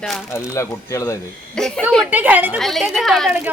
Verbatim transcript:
അല്ല കുട്ടികളത്